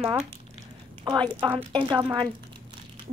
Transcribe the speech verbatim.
Oh, um, Endermann.